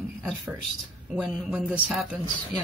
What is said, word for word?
at first when when this happens. You know,